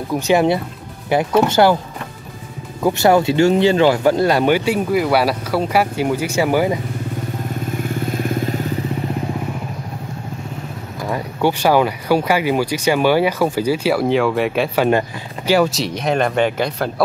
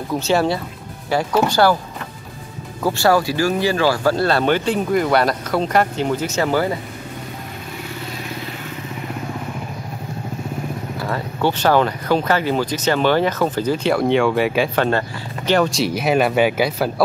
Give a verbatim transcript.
Cùng xem nhé. Cái cốp sau. Cốp sau thì đương nhiên rồi, vẫn là mới tinh quý vị và bạn ạ, không khác gì một chiếc xe mới này. Đấy, cốp sau này không khác gì một chiếc xe mới nhé, không phải giới thiệu nhiều về cái phần keo chỉ hay là về cái phần ốc